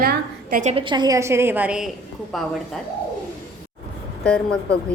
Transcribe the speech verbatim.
मला त्याच्यापेक्षा हे असे देवारे खूप आवडतात. तर मग बघूया.